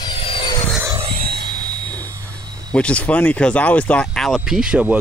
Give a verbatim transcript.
Which is funny because I always thought alopecia was